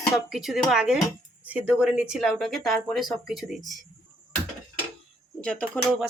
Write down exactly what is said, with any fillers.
সব কিছু দেবো। আগে সিদ্ধ করে নিচ্ছি লাউটাকে, তারপরে সব কিছু দিচ্ছি। যতক্ষণ ও